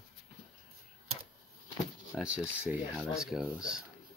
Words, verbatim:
Let's just see how this goes.